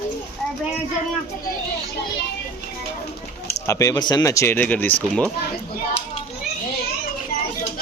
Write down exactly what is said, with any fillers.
ఆ పేపర్స్ అన్ని నా చైర్ దగ్గర తీసుకోమో.